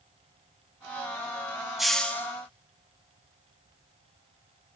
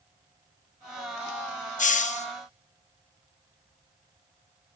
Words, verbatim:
(no speech)